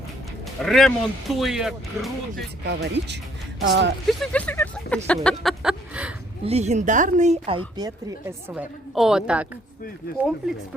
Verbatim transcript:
ремонтує, крутить. Цікава річ. А, пішли, пішли, пішли. Пішли. Легендарний ай петрі ес ве. О, так. Комплекс